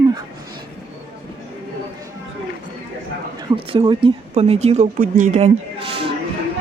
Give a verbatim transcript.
От сьогодні понеділок, будній день.